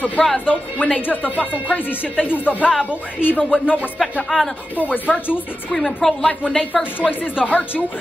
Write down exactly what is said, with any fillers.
surprised though when they justify some crazy shit. They use the Bible even with no respect or honor for its virtues, screaming pro-life when they first choice is to hurt you.